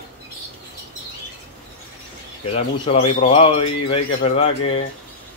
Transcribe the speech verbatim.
Que ya mucho lo habéis probado y veis que es verdad que